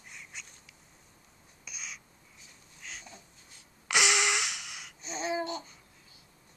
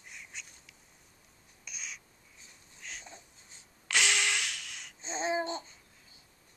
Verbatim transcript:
(no speech)